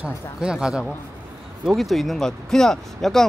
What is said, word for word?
자, 그냥 가자고? 여기 또 있는 것 같아. 그냥 약간